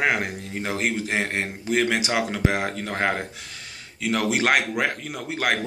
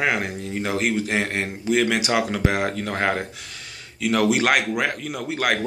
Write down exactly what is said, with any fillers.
around, and you know he was, and, and we had been talking about, you know, how to, you know, we like rap, you know, we like